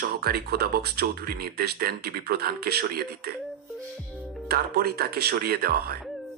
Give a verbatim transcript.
সহকারী খোদাবক্স চৌধুরী নির্দেশ দেন টিভি প্রধানকে সরিয়ে দিতে। তারপরই তাকে সরিয়ে দেওয়া হয়।